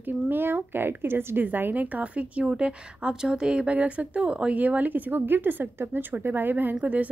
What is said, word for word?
कि म्याऊ कैट की जैसी डिज़ाइन है, काफ़ी क्यूट है। आप चाहो तो एक बैग रख सकते हो और ये वाली किसी को गिफ्ट दे सकते हो, अपने छोटे भाई बहन को दे सकते हो।